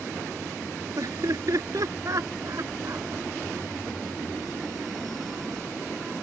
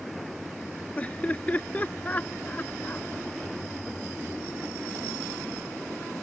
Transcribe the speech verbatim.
(no speech)